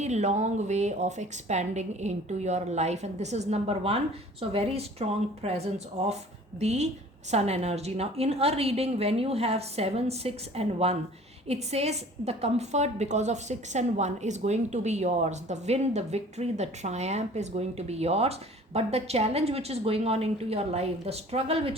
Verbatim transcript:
long way of expanding into your life, and this is number one. So very strong presence of the sun energy. Now in a reading, when you have seven, six and one, it says the comfort because of six and one is going to be yours. The win, the victory, the triumph is going to be yours. But the challenge which is going on into your life, the struggle which